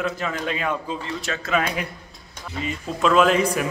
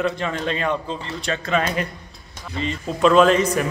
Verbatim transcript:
तरफ जाने लगे, आपको व्यू चेक कराएंगे जी। ऊपर वाले हिस्से में